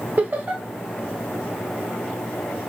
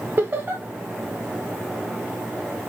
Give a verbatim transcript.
(no speech)